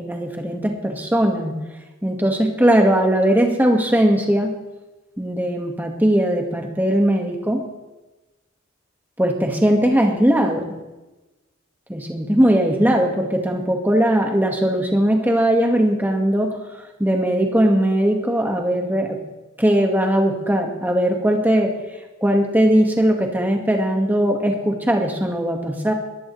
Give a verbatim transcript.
las diferentes personas. Entonces, claro, al haber esa ausencia de empatía de parte del médico, pues te sientes aislado. Te sientes muy aislado porque tampoco la, la solución es que vayas brincando de médico en médico a ver qué vas a buscar, a ver cuál te, cuál te dice lo que estás esperando escuchar. Eso no va a pasar.